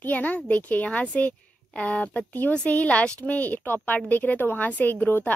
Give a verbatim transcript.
पत्ती है ना, देखिए यहाँ से पत्तियों से ही लास्ट में टॉप पार्ट देख रहे हैं, तो वहाँ से ग्रोथ